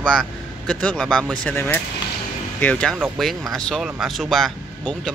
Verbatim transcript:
ba, kích thước là ba mươi xăng ti mét, kèo trắng đột biến, mã số là mã số ba, bốn trăm